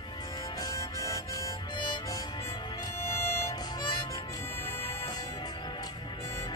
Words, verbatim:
(no speech)